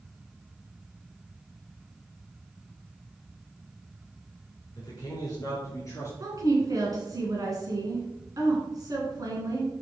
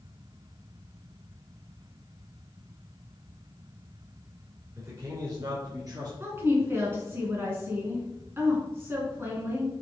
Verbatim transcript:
But the king is not to be trusted. How can you fail to see what I see? Oh, so plainly.